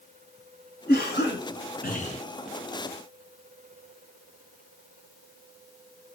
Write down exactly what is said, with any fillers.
(no speech)